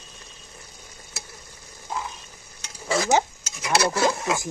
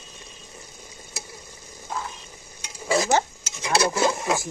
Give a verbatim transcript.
এইবার ভালো করে কষিয়ে